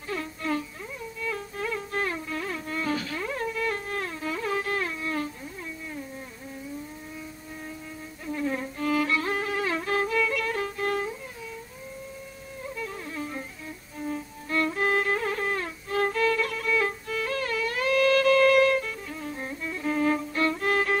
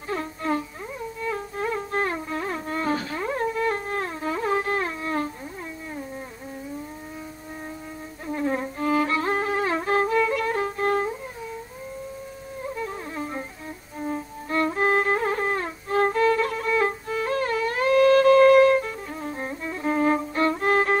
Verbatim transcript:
(no speech)